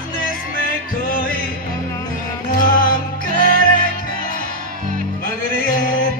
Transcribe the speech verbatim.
में कोई नाम करेगा मगर ये